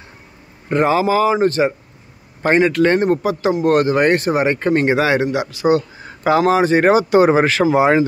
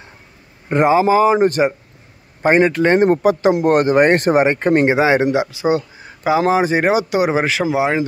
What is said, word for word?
ராமானுஜர் பதினெட்டுலேருந்து முப்பத்தொம்போது வயசு வரைக்கும் இங்கே தான் இருந்தார். ஸோ ராமானுஜர் இருபத்தோரு வருஷம் வாழ்ந்து